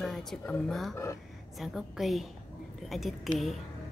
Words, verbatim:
và chữ ấm sáng gốc cây được anh thiết kế.